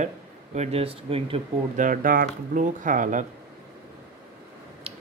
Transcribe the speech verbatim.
We're just going to put the dark blue color